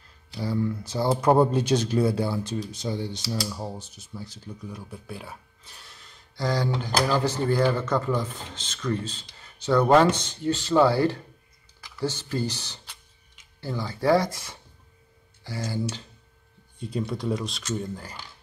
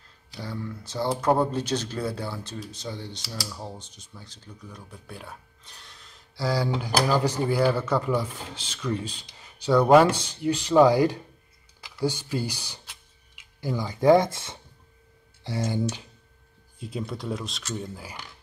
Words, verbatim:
Um, so I'll probably just glue it down to so that there's no holes, just makes it look a little bit better. And then obviously we have a couple of screws. So once you slide this piece in like that, and you can put a little screw in there.